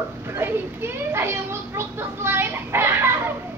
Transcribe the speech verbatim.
I almost broke the slide.